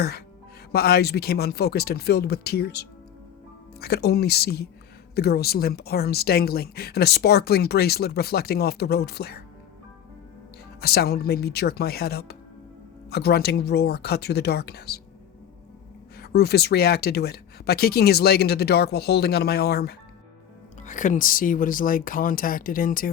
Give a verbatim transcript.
My eyes became unfocused and filled with tears. I could only see the girl's limp arms dangling and a sparkling bracelet reflecting off the road flare. A sound made me jerk my head up. A grunting roar cut through the darkness. Rufus reacted to it by kicking his leg into the dark while holding onto my arm. I couldn't see what his leg contacted into.